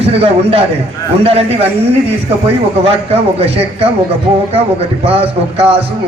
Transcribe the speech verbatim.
ఉండాలి ఉండాలంటే ఇవన్నీ తీసుకుపోయి ఒక వక్క, ఒక చెక్క, ఒక పోక, ఒకటి పాస్, ఒక కాసు,